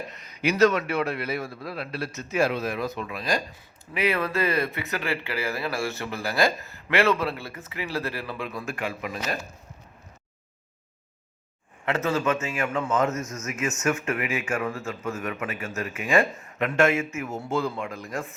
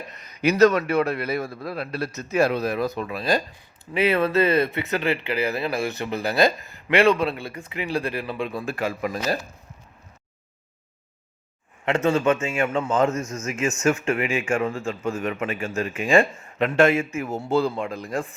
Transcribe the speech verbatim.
இந்த வண்டியோட விலை வந்து பார்த்தீங்கன்னா ரெண்டு லட்சத்தி அறுபதாயிரரூவா சொல்கிறாங்க. நீ வந்து ஃபிக்ஸட் ரேட் கிடையாதுங்க, நெகோஷியபிள் தாங்க. மேலும் விவரங்களுக்கு ஸ்க்ரீனில் தெரிய நம்பருக்கு வந்து கால் பண்ணுங்கள். அடுத்து வந்து பார்த்தீங்க அப்படின்னா மாருதி சுசுகி ஸ்விஃப்ட் வேடிய கார் வந்து தற்போது விற்பனைக்கு வந்து இருக்குங்க. ரெண்டாயிரத்தி ஒம்பது மாடலுங்க.